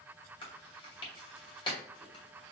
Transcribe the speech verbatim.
(no speech)